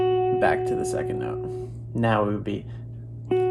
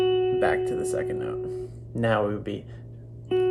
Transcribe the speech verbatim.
back to the second note. Now it would be